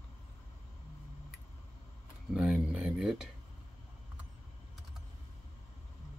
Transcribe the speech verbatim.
nine nine eight